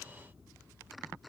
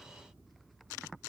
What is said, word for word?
(no speech)